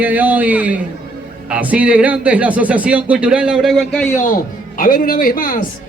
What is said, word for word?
de hoy. Así de grande es la Asociación Cultural Labrego Huancayo. A ver una vez más.